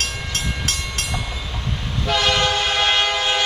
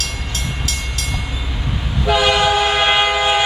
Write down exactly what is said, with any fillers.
(no speech)